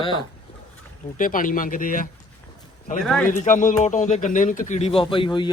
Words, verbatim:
ਬੂਟੇ ਪਾਣੀ ਮੰਗਦੇ ਆ ਸਾਲੇ ਥੋੜੇ ਦੀ ਕੰਮ ਲੋਟ ਆਉਂਦੇ ਗੰਨੇ ਨੂੰ ਤੇ ਕੀੜੀ ਬਹੁਤ ਪਈ ਹੋਈ ਆ